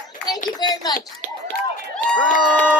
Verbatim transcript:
Thank you very much.